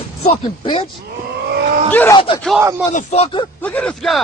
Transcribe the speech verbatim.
Fucking bitch! Get out the car, motherfucker! Look at this guy!